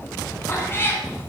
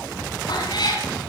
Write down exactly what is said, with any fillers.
(no speech)